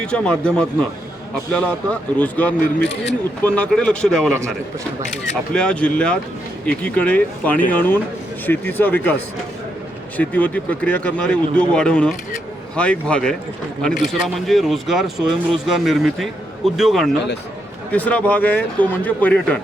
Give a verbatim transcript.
च्या माध्यमातून आपल्याला आता रोजगार निर्मिती आणि उत्पन्नाकडे लक्ष द्यावं लागणार आहे। आपल्या जिल्ह्यात एकीकडे पाणी आणून शेतीचा विकास, शेतीवरती प्रक्रिया करणारे उद्योग वाढवणं हा एक भाग आहे, आणि दुसरा म्हणजे रोजगार, स्वयंरोजगार निर्मिती, उद्योग आणणं। तिसरा भाग आहे तो म्हणजे पर्यटन।